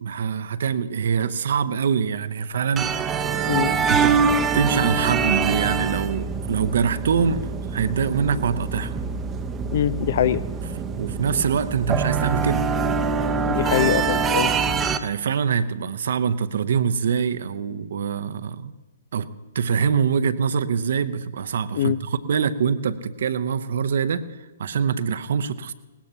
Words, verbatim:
ه- هتعمل هي صعب قوي يعني، هي فعلا. انت ما بتمشي على الحبل يعني، لو لو جرحتهم هيتضايقوا منك وهتقاطعهم. امم دي حقيقة. وفي نفس الوقت انت مش عايز تعمل كده. دي حقيقة فعلا. يعني فعلا هتبقى صعبة، انت تراضيهم ازاي او او تفهمهم وجهة نظرك ازاي، بتبقى صعبة. فانت امم خد بالك وانت بتتكلم معاهم في الحوار زي ده عشان ما تجرحهمش